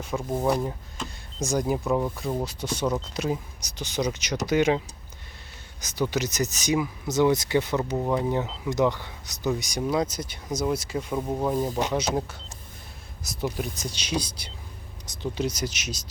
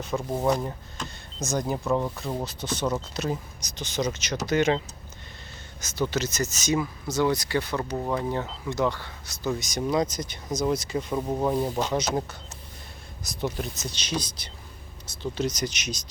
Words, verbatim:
Фарбування заднє праве крило сто сорок три, сто сорок чотири, сто тридцять сім заводське фарбування, дах сто вісімнадцять заводське фарбування, багажник сто тридцять шість, сто тридцять шість.